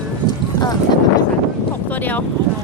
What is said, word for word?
เออหกตัวเดียว